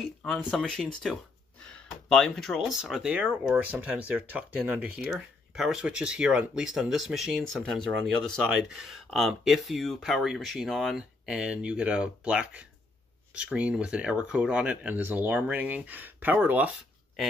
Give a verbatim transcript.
on some machines too. Volume controls are there, or sometimes they're tucked in under here. Power switches here, on, at least on this machine, sometimes they're on the other side. Um, if you power your machine on and you get a black screen with an error code on it and there's an alarm ringing, power it off